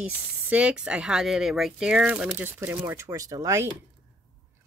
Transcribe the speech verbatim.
six, I highlighted it right there. Let me just put it more towards the light.